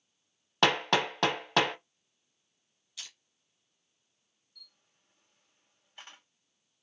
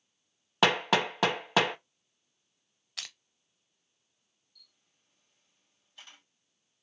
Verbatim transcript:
(no speech)